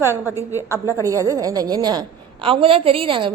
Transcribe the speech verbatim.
பற்றி அப்படிலாம் கிடையாது. என்ன அவங்க தான் தெரியுறாங்க.